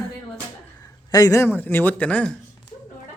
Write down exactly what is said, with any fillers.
ಏ ಇದೇ ಮಾಡ್ತೀನಿ. ನೀವು ಓದ್ತೇನಾ?